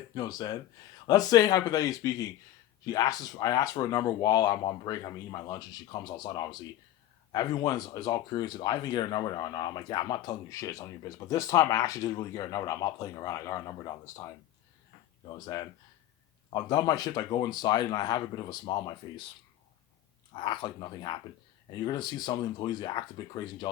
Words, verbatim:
You know what I'm saying? Let's say, hypothetically speaking, she asks for, I ask for a number while I'm on break. I'm eating my lunch, and she comes outside. Obviously, everyone is, is all curious. Did I even get her number down? No, I'm like, yeah, I'm not telling you shit. It's on your business. But this time, I actually didn't really get her number down. I'm not playing around. I got her number down this time. You know what I'm saying? I've done my shift. I go inside, and I have a bit of a smile on my face. I act like nothing happened. And you're going to see some of the employees, they act a bit crazy and jealous.